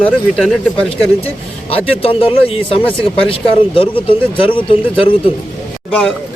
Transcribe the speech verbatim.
వీటన్నిటిని పరిష్కరించి అతి తొందరలో ఈ సమస్యకు పరిష్కారం జరుగుతుంది జరుగుతుంది జరుగుతుంది